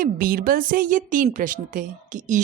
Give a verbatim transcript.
बीरबल से ये तीन प्रश्न थे कि